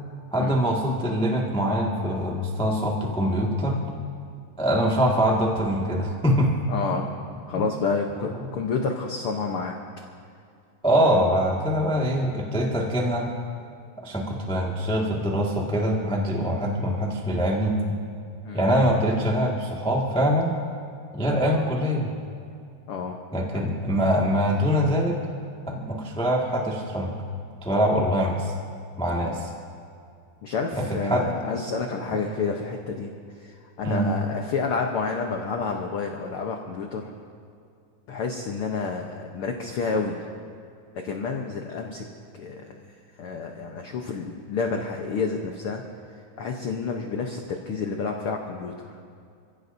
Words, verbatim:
لحد ما وصلت لليميت معين في مستوى صعوبة الكمبيوتر. انا مش عارف اعدي اكتر من كده. اه خلاص بقى الك- الكمبيوتر خصصها معاك. اه بعد كده بقى ايه ابتديت اركنها، عشان كنت بنشغل في الدراسة وكده، محدش محد- محدش بيلعبني. يعني انا ما ابتديتش العب صحاب فعلا غير ايام الكلية. اه لكن ما ما دون ذلك ما كنتش بلعب حتى شطرنج، كنت بلعب اونلاين بس مع ناس. مش عارف، لكن حد. آه، عايز اسالك على حاجه كده في الحته دي. مم. انا في العاب معينه لما بلعبها على الموبايل او العبها على الكمبيوتر بحس ان انا مركز فيها قوي، لكن ما انزل امسك آه، آه، يعني اشوف اللعبه الحقيقيه ذات نفسها، احس ان انا مش بنفس التركيز اللي بلعب فيه على الكمبيوتر.